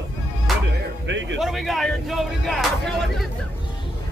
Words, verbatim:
Vegas. What do we got here, Joe? What do we got?